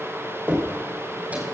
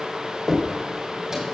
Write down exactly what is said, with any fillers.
(no speech)